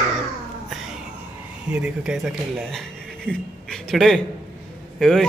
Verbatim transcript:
ये देखो कैसा खेल रहा है छोटे। ओए